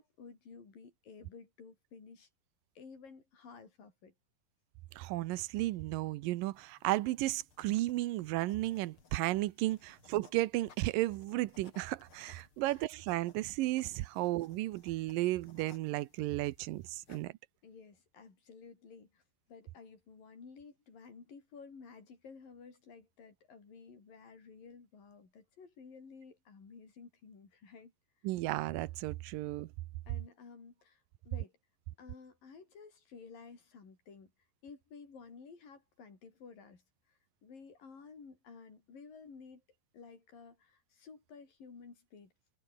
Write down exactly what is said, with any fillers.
would you be able to finish even half of it? Honestly, no. You know, I'll be just screaming, running, and panicking, forgetting everything. But the fantasy is how we would live them like legends in it. Yes, absolutely. But uh, if only twenty-four magical hours like that uh, we were real, wow, that's a really amazing thing, right? Yeah, that's so true. And um, wait, uh, I just realized something. If we only have twenty-four hours, we all uh, we will need like a superhuman speed.